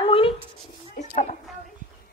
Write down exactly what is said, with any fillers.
मोहिनी इस